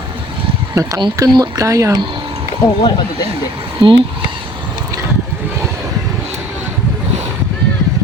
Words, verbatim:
Natangkan mo kaya. Oh, wala pa dito hindi. Hmm?